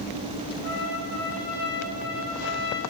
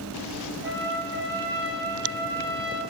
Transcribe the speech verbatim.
(no speech)